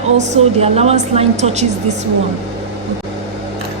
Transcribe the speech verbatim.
Also, the allowance line touches this one.